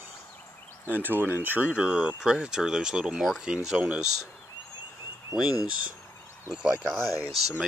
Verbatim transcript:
And to an intruder or a predator, those little markings on his wings look like eyes. So maybe